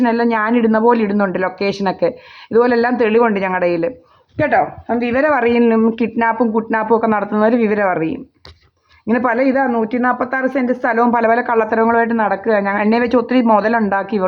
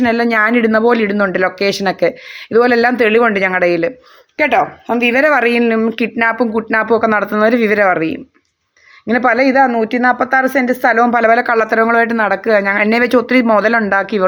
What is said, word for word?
എല്ലാം ഞാനിടുന്ന പോലെ ഇടുന്നുണ്ട് ലൊക്കേഷനൊക്കെ. ഇതുപോലെല്ലാം തെളിവുണ്ട് ഞങ്ങളുടെ കയ്യിൽ കേട്ടോ. അപ്പം വിവരം അറിയും, കിഡ്നാപ്പും കുഡ്നാപ്പും ഒക്കെ നടത്തുന്നവർ വിവരം അറിയും. ഇങ്ങനെ പല ഇതാ നൂറ്റി നാൽപ്പത്താറ് സെൻറ്റ് സ്ഥലവും പല പല കള്ളത്തരങ്ങളുമായിട്ട് നടക്കുക. ഞാൻ എന്നെ വെച്ച് ഒത്തിരി മുതലുണ്ടാക്കി